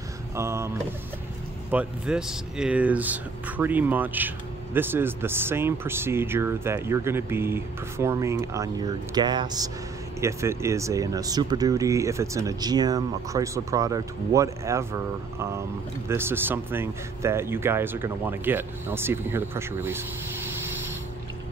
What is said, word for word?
Um, but this is pretty much, this is the same procedure that you're going to be performing on your gas, if it is a, in a Super Duty, if it's in a G M, a Chrysler product, whatever. Um, this is something that you guys are going to want to get. Now let's see if we can hear the pressure release.